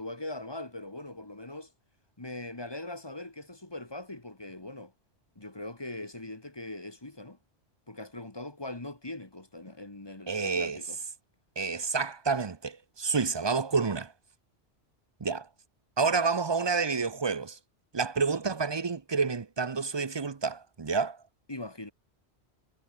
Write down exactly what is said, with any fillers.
va a quedar mal, pero bueno, por lo menos me, me alegra saber que esta es súper fácil, porque bueno, yo creo que es evidente que es Suiza, ¿no? Porque has preguntado cuál no tiene costa en, en- en el Atlántico. Es exactamente Suiza. Vamos con una. Ya. Ahora vamos a una de videojuegos. Las preguntas van a ir incrementando su dificultad, ¿ya? Imagino.